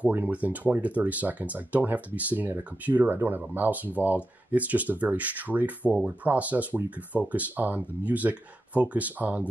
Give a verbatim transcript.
recording within twenty to thirty seconds. I don't have to be sitting at a computer. I don't have a mouse involved. It's just a very straightforward process where you can focus on the music, focus on the